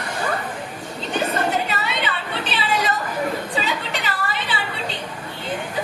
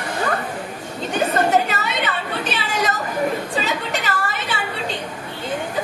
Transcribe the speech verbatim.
ഇതൊരു സുന്ദരനായ ആൺകുട്ടിയാണല്ലോ. ചുണക്കുട്ടനായ ആൺകുട്ടി. എന്ത്